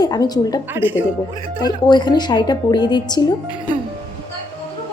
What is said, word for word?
আমি চুলটা পুড়িতে দেবো, তাই ও এখানে শাড়িটা পরিয়ে দিচ্ছিল।